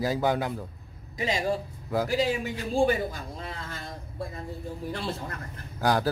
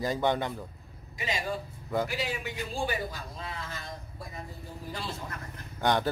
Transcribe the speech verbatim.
Nhà anh bao năm rồi? Cái này cơ. Vâng. Cái đây mình mua về được khoảng là vậy là mười lăm mười sáu năm rồi. À,